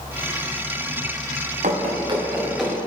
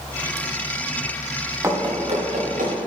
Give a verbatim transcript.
(no speech)